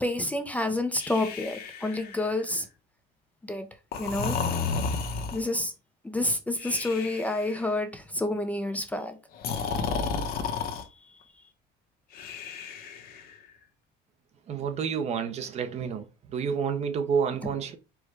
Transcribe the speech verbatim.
Pacing hasn't stopped yet. Only girls did, you know? This is this is the story I heard so many years back. What do you want? Just let me know. Do you want me to go unconscious?